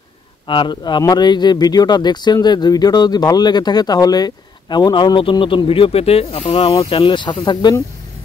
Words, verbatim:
আর আমার এই যে ভিডিওটা দেখছেন, যে ভিডিওটা যদি ভালো লেগে থাকে তাহলে এমন আরও নতুন নতুন ভিডিও পেতে আপনারা আমার চ্যানেলের সাথে থাকবেন।